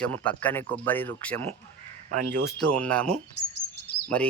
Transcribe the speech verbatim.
వృక్షము, పక్కనే కొబ్బరి వృక్షము మనం చూస్తూ ఉన్నాము. మరి